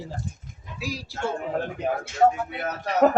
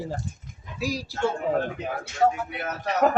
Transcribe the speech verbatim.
Si Chico.